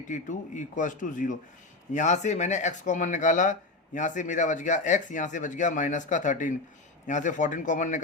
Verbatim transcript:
Eighty two equals to zero. यहाँ से मैंने x कॉमन निकाला, यहाँ से मेरा बच गया x, यहाँ से बच गया माइनस का थर्टीन, यहाँ से फोर्टीन कॉमन निकाला